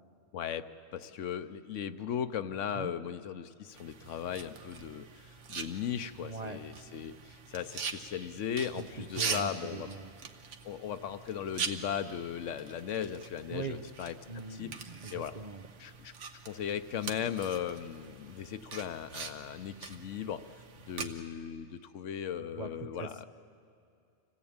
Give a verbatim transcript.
Ouais, parce que les les boulots comme là, Mmh. heu, moniteur de ski, ce sont des travails un peu de de niche, quoi. Ouais. C'est c'est c'est assez spécialisé. En plus de ça, bon, on va on on va pas rentrer dans le débat de la la neige, parce que la neige Oui. disparaît petit à petit. Mais voilà, Exactement, ouais. je je je conseillerais quand même, hem, d'essayer de trouver un un équilibre, de de trouver, Ouais, heu, voilà.